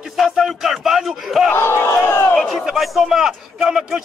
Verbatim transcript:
que só sai o carvalho. Ah, então, você vai tomar. Calma que eu